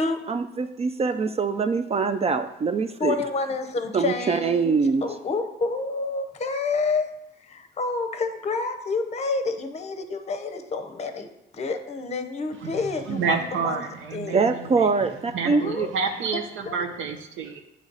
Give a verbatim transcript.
I'm fifty-seven, so let me find out. Let me see. forty-one and some, some change. change. Oh, okay. Oh, congrats. You made it. You made it. You made it. So many didn't, and you did. You that part. That part. Happy, happiest of birthdays to you.